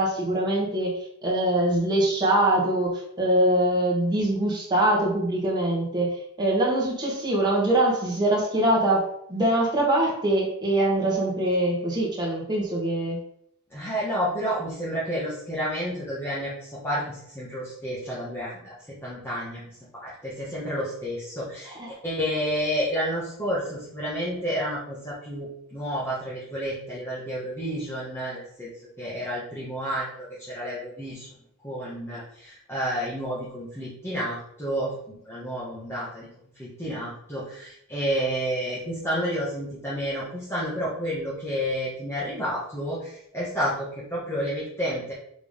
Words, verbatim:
sicuramente eh, slesciato, eh, disgustato pubblicamente. Eh, l'anno successivo la maggioranza si sarà schierata da un'altra parte e andrà sempre così, cioè non penso che... Eh no, però mi sembra che lo schieramento da due anni a questa parte sia sempre lo stesso, cioè da, due, a- da settanta anni a questa parte sia sempre lo stesso. E l'anno scorso sicuramente era una cosa più nuova, tra virgolette, a livello di Eurovision, nel senso che era il primo anno che c'era l'Eurovision con eh, i nuovi conflitti in atto, una nuova ondata di conflitti in atto e quest'anno io l'ho sentita meno. Quest'anno però quello che, che mi è arrivato è stato che proprio l'emittente